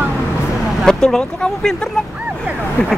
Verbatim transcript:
Betul banget, kok kamu pinter, Nok? Ah, iya dong.